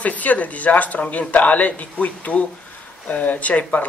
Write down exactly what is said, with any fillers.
profezia del disastro ambientale di cui tu eh, ci hai parlato.